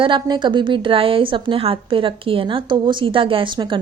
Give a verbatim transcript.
अगर आपने कभी भी ड्राई आइस अपने हाथ पे रखी है ना, तो वो सीधा गैस में